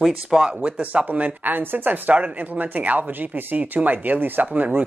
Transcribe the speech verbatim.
sweet spot with the supplement. And since I've started implementing alpha G P C to my daily supplement routine,